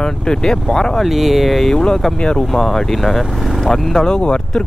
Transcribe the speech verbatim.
வந்துட்டு டே பரவாயில்லையே இவ்வளோ கம்மியாக ரூமா அப்படின்னு அந்த அளவுக்கு ஒர்த்து